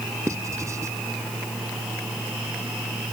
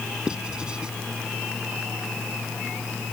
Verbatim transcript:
(no speech)